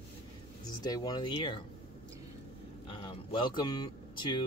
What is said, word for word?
This is day one of the year. Um, welcome to